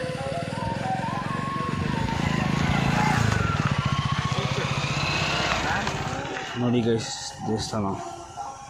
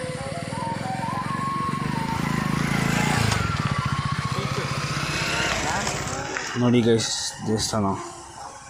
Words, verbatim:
ನೋಡಿ ಗೈಸ್ ದೇವಸ್ಥಾನ.